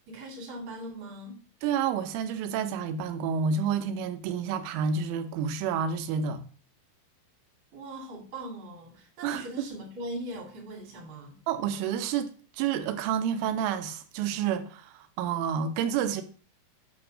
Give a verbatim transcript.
你开始上班了吗？对啊，我现在就是在家里办公，我就会天天盯一下盘，就是股市啊这些的。哇，好棒哦！那你学的是什么专业？我可以问一下吗？哦，我学的是就是 accounting finance，就是呃跟这其实